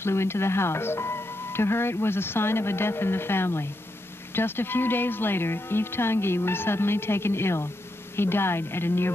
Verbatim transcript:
flew into the house. To her, it was a sign of a death in the family. Just a few days later, Yves Tanguy was suddenly taken ill. He died at a nearby